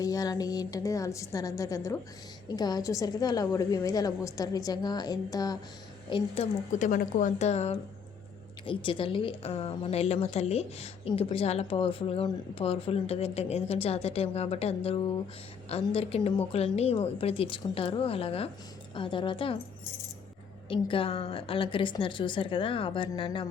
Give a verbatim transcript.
వేయాలని ఏంటనేది ఆలోచిస్తున్నారు అందరికందరూ. ఇంకా చూసారు కదా అలా ఒడిబియ్యం మీద అలా పోస్తారు. నిజంగా ఎంత ఎంత మొక్కుతే మనకు అంత ఇచ్చే తల్లి మన ఎల్లమ్మ తల్లి. ఇంక ఇప్పుడు చాలా పవర్ఫుల్గా పవర్ఫుల్ ఉంటుంది అంటే ఎందుకంటే జాతర టైం కాబట్టి అందరూ అందరికీ మొక్కులన్నీ ఇప్పుడే తీర్చుకుంటారు. అలాగా ఆ తర్వాత ఇంకా అలంకరిస్తున్నారు చూసారు కదా ఆభరణాన్ని.